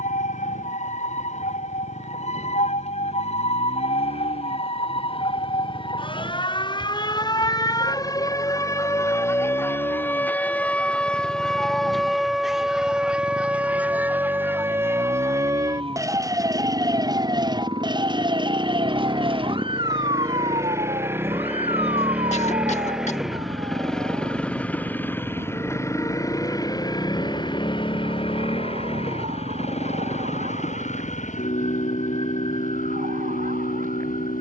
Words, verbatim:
(no speech)